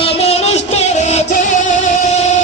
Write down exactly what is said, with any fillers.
মানুষ